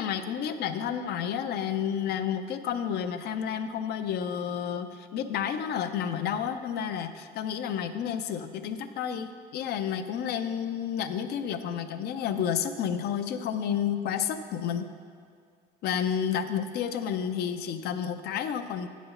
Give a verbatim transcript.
Mày cũng biết bản thân mày á, là là một cái con người mà tham lam không bao giờ biết đáy nó ở nằm ở đâu á, đâm ra là tao nghĩ là mày cũng nên sửa cái tính cách đó đi. Ý là mày cũng nên nhận những cái việc mà mày cảm giác như là vừa sức mình thôi, chứ không nên quá sức của mình. Và đặt mục tiêu cho mình thì chỉ cần một cái thôi, còn